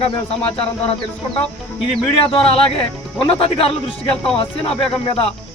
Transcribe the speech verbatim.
మేము సమాచారం ద్వారా తెలుసుకుంటాం. ఇది మీడియా ద్వారా అలాగే ఉన్నతాధికారుల దృష్టికి వెళ్తాం. హసీనా బేగం మీద